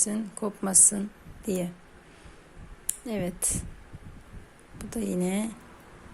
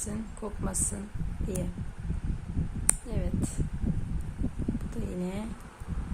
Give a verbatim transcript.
kopmasın diye. Evet. Bu da yine